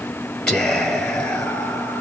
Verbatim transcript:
Der